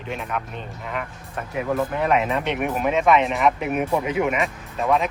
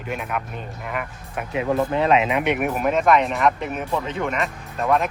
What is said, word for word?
ด้วยนะครับนี่นะฮะสังเกตว่ารถไม่ได้ไหลนะเบรกมือผมไม่ได้ใส่นะครับเบรกมือกดไว้อยู่นะแต่ว่าถ้า